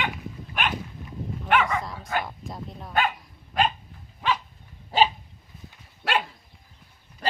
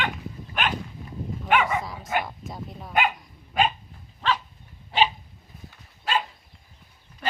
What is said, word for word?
มือสามสอบจ้าพี่น้อง